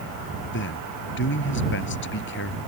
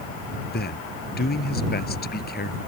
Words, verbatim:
Then, doing his best to be careless,